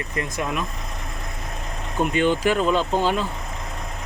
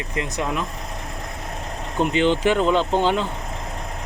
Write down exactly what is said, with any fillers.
Yan sa ano computer, wala pong ano